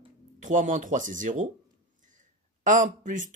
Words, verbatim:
trois moins trois, c'est zéro. un plus